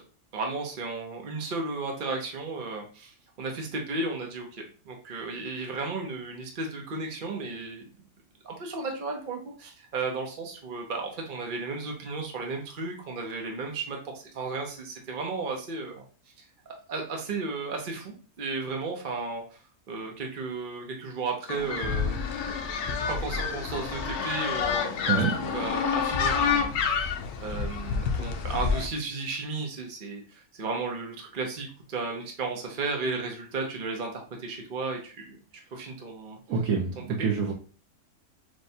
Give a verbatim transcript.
Vraiment, c'est en une seule, heu, interaction, heu, on a fait ce TP et on a dit: «OK». Donc heu, il y a il y a vraiment une, heu, une espèce de connexion, mais un peu surnaturelle pour le coup, heu, dans le sens où, heu, bah, en fait, on avait les mêmes opinions sur les mêmes trucs, on avait les mêmes schémas de pensée. Enfin, rien, c'est c'était vraiment assez, heu, a a assez, heu, assez fou et vraiment, enfin, heu, quelques quelques jours après, heu, pas en circonstance de TP, on on se Ouais. retrouve à à finir un, hem, comment faire? Un dossier de physique-chimie, c'est c'est c'est vraiment le le truc classique où tu as une expérience à faire et les résultats, tu dois les interpréter chez toi et tu tu peaufines ton OK, ton OK, TP. je vois.